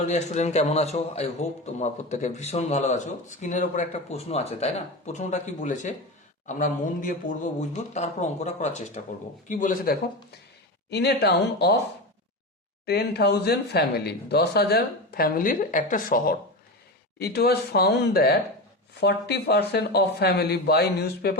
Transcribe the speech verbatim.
Student কেমন আছো? I hope তোমরা প্রত্যেকে ভীষণ ভালো আছো। স্ক্রিনের উপর একটা প্রশ্ন আছে, তাই না? প্রশ্নটা কি বলেছে, আমরা মন দিয়ে পড়বো, বুঝবো, তারপর অঙ্কটা করার চেষ্টা করব। কি বলেছে দেখো, in a town of ten thousand family, দশ হাজার ফ্যামিলির একটা শহর, ইট was found that forty percent of family by news paper